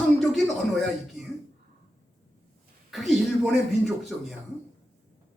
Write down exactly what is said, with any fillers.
상적인 언어야 이게. 그게 일본의 민족성이야.